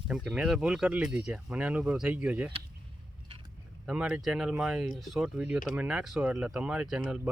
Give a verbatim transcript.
કેમ કે મેં તો ભૂલ કરી લીધી છે, મને અનુભવ થઈ ગયો છે. તમારી ચેનલમાં શોર્ટ વિડીયો તમે નાખશો એટલે તમારી ચેનલ